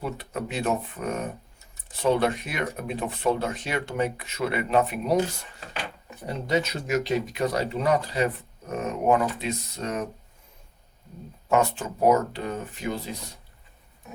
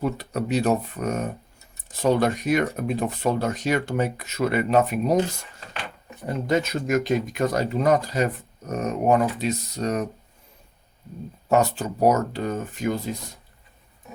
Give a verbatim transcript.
put a bit of uh, solder here, a bit of solder here to make sure that nothing moves, and that should be okay, because I do not have uh, one of these uh, pass-through board uh, fuses.